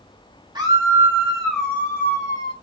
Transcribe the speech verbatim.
(no speech)